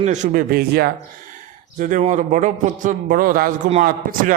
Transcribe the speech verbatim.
ने सुबह भेजिया जदि मोर बड़ पुत्र बड़ राजकुमार पृथ्वीराज